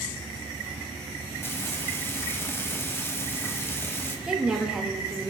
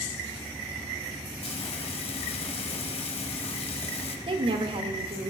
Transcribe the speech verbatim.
They've never had any food.